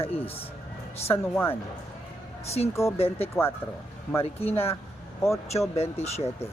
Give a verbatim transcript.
San Juan, five twenty-four, Marikina, eight twenty-seven,